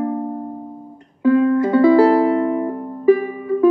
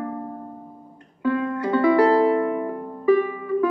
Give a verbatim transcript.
(no speech)